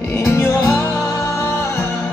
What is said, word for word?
In your